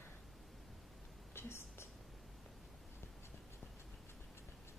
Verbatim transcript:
Just